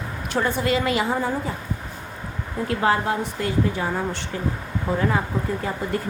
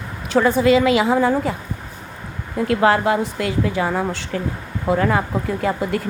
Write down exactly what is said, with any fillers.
छोटा सा फिगर मैं यहाँ बना लूँ क्या, क्योंकि बार बार उस पेज पे जाना मुश्किल हो रहा है ना आपको, क्योंकि आपको दिख